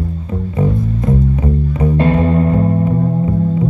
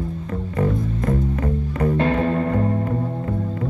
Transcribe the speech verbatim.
(no speech)